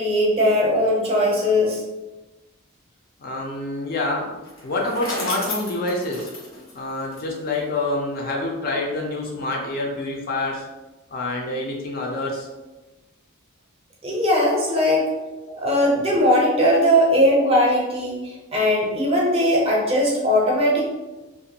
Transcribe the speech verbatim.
create their own choices. Um, yeah. What about smart home devices? Uh, just like, um, have you tried the new smart air purifiers and anything others? Yes, like uh, they monitor the air quality and even they adjust automatic